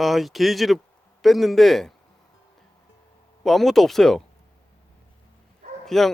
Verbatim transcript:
아, 이 게이지를 뺐는데 뭐 아무것도 없어요. 그냥